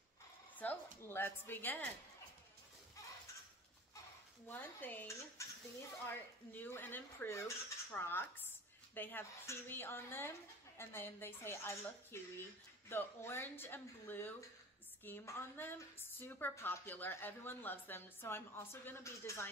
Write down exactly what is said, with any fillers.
So let's begin. One thing, these are new and improved Crocs. They have kiwi on them, and then they say, I love kiwi. The orange and blue scheme on them, super popular. Everyone loves them. So I'm also going to be designing